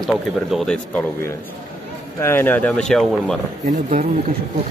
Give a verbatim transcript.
طوك يبردوا غدا يتطلوا بيه. انا هذا ماشي اول مره. يعني الظاهر ما كنشوفوش